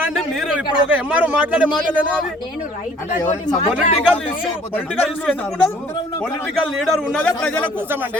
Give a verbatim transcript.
మీరు ఇప్పుడు ఒక ఎంఆర్ఓ మాట్లాడే మాటలేనా అది? పొలిటికల్ ఇష్యూ పొలిటికల్ ఇష్యూ ఎందుకు ఉండదు? పొలిటికల్ లీడర్ ఉన్నదే ప్రజల కోసం అండి.